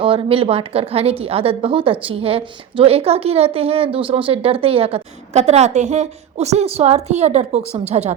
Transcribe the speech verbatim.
और मिल बांट कर खाने की आदत बहुत अच्छी है। जो एकाकी रहते हैं, दूसरों से डरते या कतराते हैं, उसे स्वार्थी या डरपोक समझा जाता है।